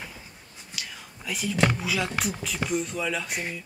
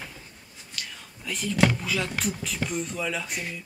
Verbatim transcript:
On va essayer de bouger un tout petit peu, voilà, c'est mieux.